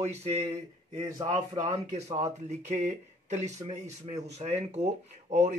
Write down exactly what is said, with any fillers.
इसे ज़ाफ़रान के साथ लिखे तिलिस्म इसमें हुसैन को और